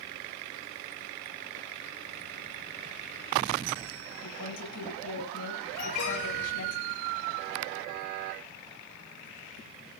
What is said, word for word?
folytatjuk, folytatni, folytatni, ismét.